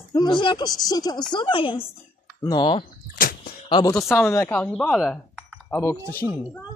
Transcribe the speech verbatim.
No może no. jakaś trzecia osoba jest. No. Albo to same jak kanibale. Albo ktoś inny.